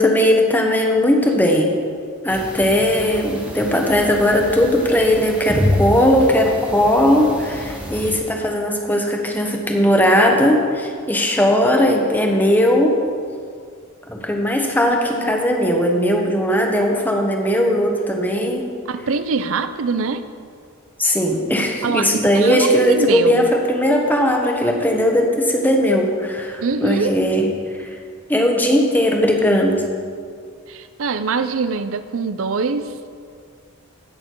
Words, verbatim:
também ele tá vendo muito bem. Até um tempo atrás, agora tudo pra ele, eu quero colo, eu quero colo. E você tá fazendo as coisas com a criança pendurada e chora, e é meu. O que mais fala que casa é meu. É meu de um lado, é um falando é meu e o outro também. Aprende rápido, né? Sim. Ah, isso daí, acho que ele descobriu, foi a primeira palavra que ele aprendeu, deve ter sido é meu. Uhum. Porque é o dia inteiro brigando. Ah, imagina, ainda com dois,